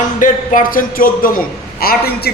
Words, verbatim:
hundred percent চোদ্দ মন, আট ইঞ্চি